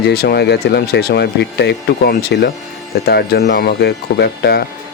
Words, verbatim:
যে সময় গেছিলাম সেই সময় ভিড়টা একটু কম ছিল, তার জন্য আমাকে খুব একটা